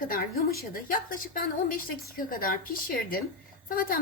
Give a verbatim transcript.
kadar yumuşadı. Yaklaşık ben on beş dakika kadar pişirdim. Zaten